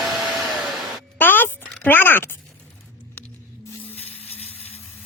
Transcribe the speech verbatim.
Best product.